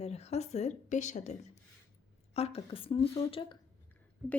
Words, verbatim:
Hazır beş adet arka kısmımız olacak.